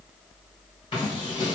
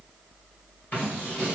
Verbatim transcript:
(no speech)